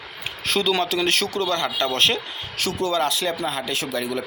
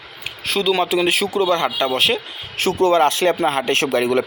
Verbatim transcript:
শুধুমাত্র কিন্তু শুক্রবার হাটটা বসে। শুক্রবার আসলে আপনার হাটে সব গাড়িগুলো